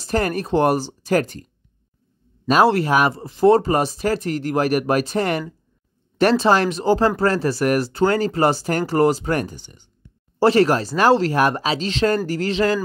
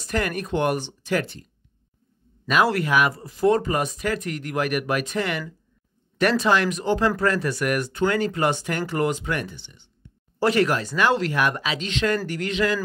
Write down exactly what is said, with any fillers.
ten equals thirty. Now we have four plus thirty divided by ten, then times open parentheses twenty plus ten close parentheses. Okay guys, now we have addition, division,